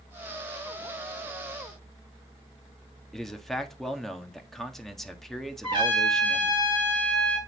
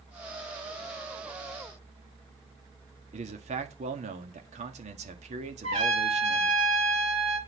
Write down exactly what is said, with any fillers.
It is a fact well known that continents have periods of elevation and